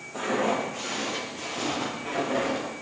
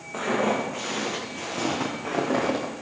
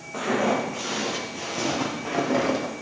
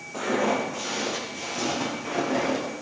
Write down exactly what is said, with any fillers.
(no speech)